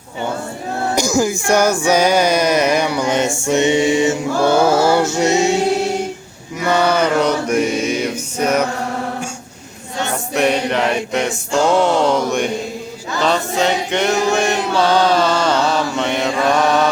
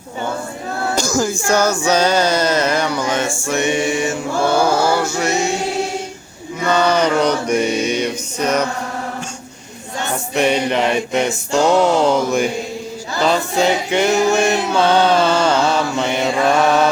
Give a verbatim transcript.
Ся земле, Син Божий народився. Застеляйте столи та все килимами.